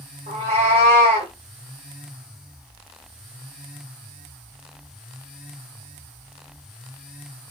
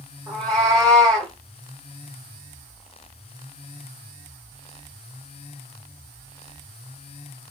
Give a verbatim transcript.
(no speech)